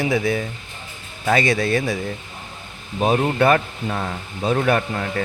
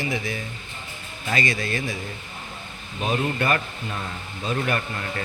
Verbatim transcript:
ఏందది తాగేదా ఏందది బరుడాట్నా బరుడాట్నా అంటే